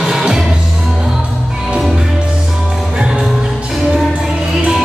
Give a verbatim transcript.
(no speech)